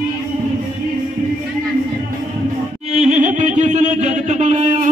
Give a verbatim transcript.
जिसने जगत बनाया